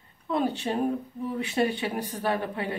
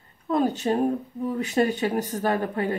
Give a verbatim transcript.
Onun için bu vişne reçelini sizlerle paylaşıyorum.